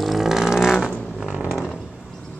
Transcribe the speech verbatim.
(no speech)